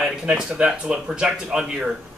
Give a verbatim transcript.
and it connects to that. So when projected onto your